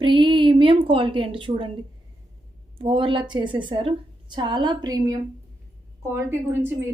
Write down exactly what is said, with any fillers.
Premium quality అండి. చూడండి overlock చేసేసారు, చాలా ప్రీమియం క్వాలిటీ గురించి మీరు